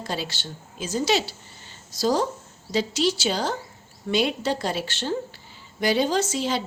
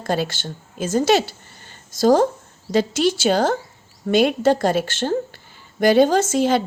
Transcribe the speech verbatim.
correction, isn't it? So the teacher made the correction wherever she had